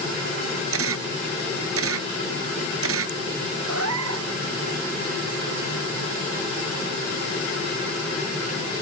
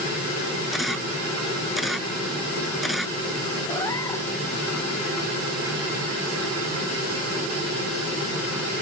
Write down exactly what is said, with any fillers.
(no speech)